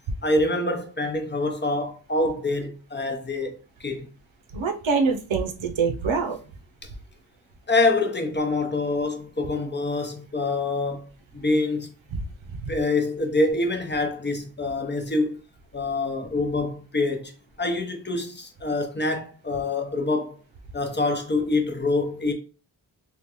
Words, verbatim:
I remember spending hours o- out there as a kid. What kind of things did they grow? Everything tomatoes, cucumbers, uh, beans. Uh, they even had this uh, massive uh, rhubarb patch. I used to s- uh, snack uh, rhubarb uh, salts to eat raw. Eat.